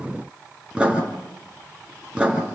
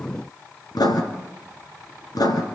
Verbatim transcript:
(no speech)